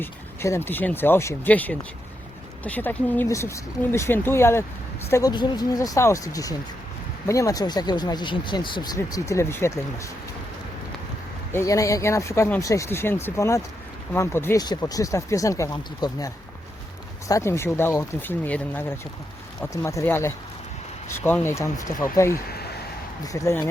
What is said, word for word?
siedem tysięcy, osiem, dziesięć. To się tak niby, niby świętuje, ale z tego dużo ludzi nie zostało z tych dziesięciu. Bo nie ma czegoś takiego, że ma dziesięć tysięcy subskrypcji i tyle wyświetleń masz. Ja, ja, ja na przykład mam sześć tysięcy ponad, a mam po dwieście, po trzysta, w piosenkach mam tylko w miarę. Ostatnio mi się udało o tym filmie jeden nagrać, o, o tym materiale szkolnej tam w T V P i wyświetlenia